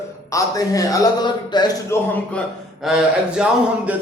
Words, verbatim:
आते हैं, अलग अलग टेस्ट जो हम एग्जाम हम देते